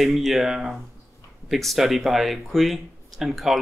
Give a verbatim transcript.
A big study by Cui and colleagues